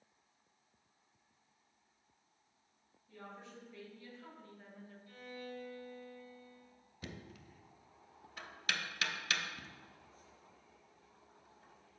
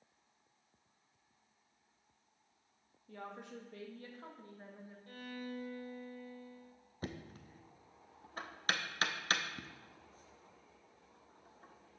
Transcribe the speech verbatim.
He offers his baby accompany them in their